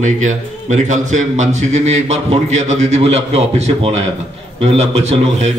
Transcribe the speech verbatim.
नहीं किया। मेरे ख्याल से मानसी जी ने एक बार फोन किया था, दीदी बोले आपके ऑफिस से फोन आया था। मैं बोला बच्चे लोग है